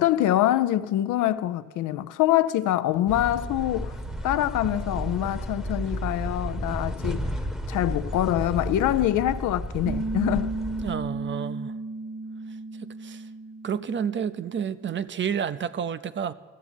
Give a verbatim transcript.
어떤 대화하는지 궁금할 것 같긴 해. 막 송아지가 엄마 소 따라가면서 엄마 천천히 가요. 나 아직 잘 못 걸어요. 막 이런 얘기 할 것 같긴 해. 어, 그렇긴 한데, 근데 나는 제일 안타까울 때가